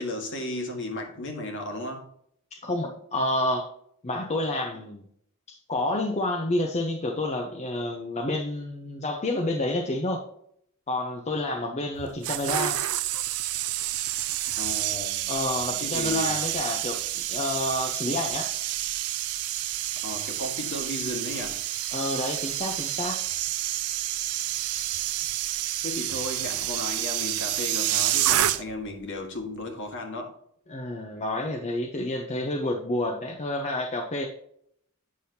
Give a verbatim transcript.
lờ xê xong thì mạch miếc này nọ đúng không? Không, uh, mà tôi làm có liên quan bê lờ xê nhưng kiểu tôi là uh, là bên giao tiếp ở bên đấy là chính thôi, còn tôi làm ở bên lập trình camera. Ờ, lập trình camera với cả kiểu uh, xử lý ảnh á. Ờ, kiểu computer vision đấy nhỉ? Ờ, đấy, chính xác, chính xác. Thế thì thôi, hẹn hôm nào anh em mình cà phê cà pháo chứ mà anh em mình đều chung nỗi khó khăn đó. Ừ, nói thì thấy tự nhiên thấy hơi buồn buồn đấy. Thôi hôm nay cà phê